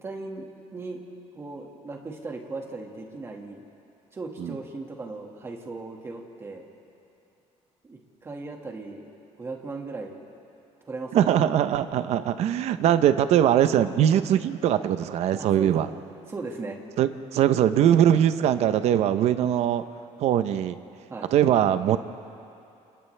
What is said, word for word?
対にこうなくしたり壊したりできない超貴重品とかの配送を請け負って、いっかいあたりごひゃくまんぐらい取れますね。なんで、例えばあれですよね、美術品とかってことですかね、そういえば。そうですね。それ、それこそルーブル美術館から例えば上野の方に、はい、例えばも